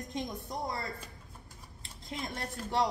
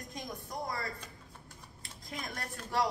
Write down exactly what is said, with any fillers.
King of Swords can't let you go.